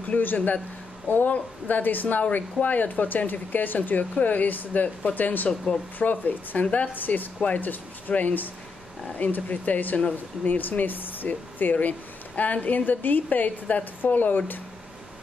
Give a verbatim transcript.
Conclusion that all that is now required for gentrification to occur is the potential for profits, and that is quite a strange uh, interpretation of Neil Smith's theory. And in the debate that followed